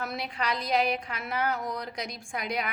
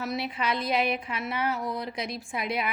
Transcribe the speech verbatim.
हमने खा लिया ये खाना और करीब साढ़े आठ